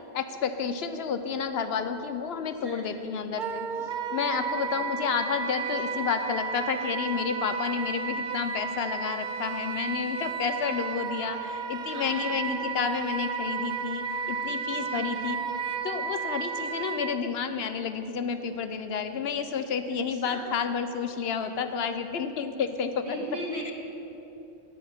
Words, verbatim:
Expectation जो होती है ना घर वालों की वो हमें तोड़ देती हैं अंदर से। मैं आपको बताऊँ मुझे आधा डर तो इसी बात का लगता था कि अरे मेरे पापा ने मेरे पे कितना पैसा लगा रखा है, मैंने उनका पैसा डुबो दिया, इतनी महँगी-महँगी किताबें मैंने खरीदी थी, इतनी फ़ीस भरी थी। तो वो सारी चीज़ें ना मेरे दिमाग में आने लगी थी जब मैं पेपर देने जा रही थी। मैं ये सोच रही थी यही बात साल भर सोच लिया होता तो आज ये दिन नहीं देखने को मिलता।